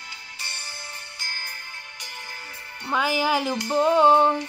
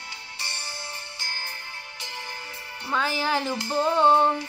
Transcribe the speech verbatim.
Maya lubos